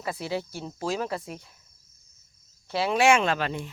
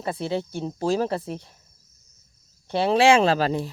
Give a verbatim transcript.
ก็สิได้กินปุ๋ยมันก็สิแข็งแรงละบัดนี้